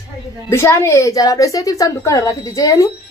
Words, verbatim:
bishaan jala dhoseetiif san dukkana irraa fidi jeeni